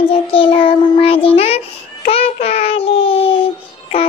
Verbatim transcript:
केलं मग माझे ना काका आले.